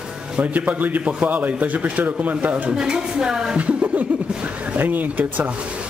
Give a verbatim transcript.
Oni ti pak lidi pochválej, takže pište do komentářů. Nemocná. Eni, keca.